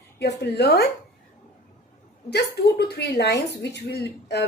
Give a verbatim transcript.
You have to learn just two to three lines which will uh,